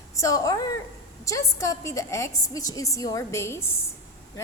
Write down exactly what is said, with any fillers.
So, or just copy the x, which is your base.